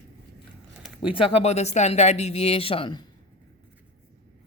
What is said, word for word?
We talk about the standard deviation.